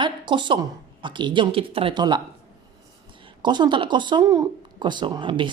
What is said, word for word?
Kosong. Okey, jom kita try tolak. Kosong tolak kosong, kosong. Habis.